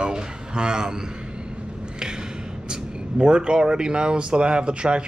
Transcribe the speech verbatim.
Um, work already knows that I have the tractor